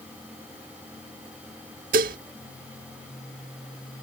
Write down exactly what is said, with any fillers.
(no speech)